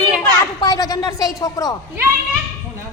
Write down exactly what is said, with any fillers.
પાડો અંદર છે છોકરો